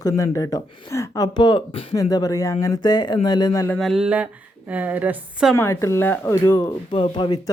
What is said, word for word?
ക്കുന്നുണ്ട് കേട്ടോ. അപ്പോൾ എന്താ പറയുക, അങ്ങനത്തെ എന്നാൽ നല്ല നല്ല രസമായിട്ടുള്ള ഒരു പവിത്ര